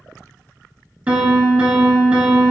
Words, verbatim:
(no speech)